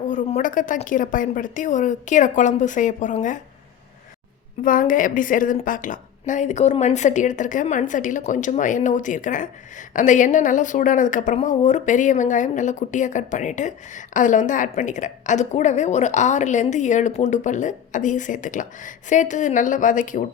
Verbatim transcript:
ஒரு முடக்கத்தான் கீரை பயன்படுத்தி ஒரு கீரை குழம்பு செய்ய போகிறோங்க. வாங்க எப்படி செய்கிறதுன்னு பார்க்கலாம். நான் இதுக்கு ஒரு மண் சட்டி எடுத்திருக்கேன். மண் சட்டியில் கொஞ்சமாக எண்ணெய் ஊற்றிருக்கிறேன். அந்த எண்ணெய் நல்லா சூடானதுக்கப்புறமா ஒரு பெரிய வெங்காயம் நல்லா குட்டியாக கட் பண்ணிவிட்டு அதில் வந்து ஆட் பண்ணிக்கிறேன். அது கூடவே ஒரு ஆறுலேருந்து ஏழு பூண்டு பல் அதையும் சேர்த்துக்கலாம். சேர்த்து நல்லா வதக்கி விட்டு